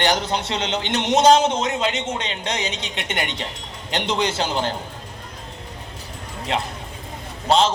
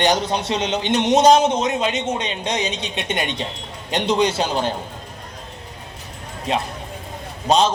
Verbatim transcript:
യാതൊരു സംശയമില്ലല്ലോ. ഇനി മൂന്നാമത് ഒരു വഴി കൂടെയുണ്ട് എനിക്ക് കെട്ടിനടിക്കാൻ. എന്തുപയോഗിച്ചാന്ന് പറയാമോ? യാ